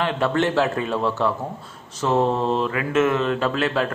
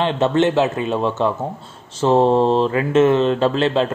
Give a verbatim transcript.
Double A பேட்டரியில் work ஆகும். So ரெண்டு டபுள் ஏ பேட்டரி